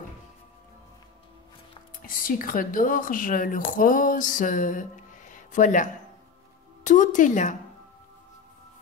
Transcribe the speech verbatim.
sucre d'orge, le rose, euh, voilà, tout est là.